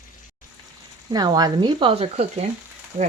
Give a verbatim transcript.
Now while the meatballs are cooking, we're